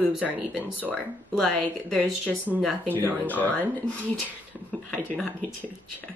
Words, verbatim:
boobs aren't even sore. Like, there's just nothing going on. You do, I do not need you to check.